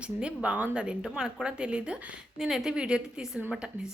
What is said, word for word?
వచ్చింది, బాగుంది. అదేంటో మనకు కూడా తెలియదు. నేనైతే వీడియో అయితే తీసాను అనమాట.